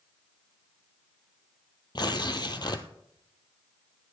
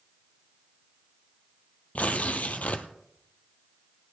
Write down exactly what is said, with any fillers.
(no speech)